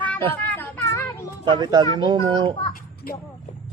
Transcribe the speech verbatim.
Tabi-tabi Momo.